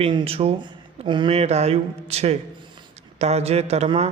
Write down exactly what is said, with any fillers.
પીંછું ઉમેરાયું છે. તાજેતરમાં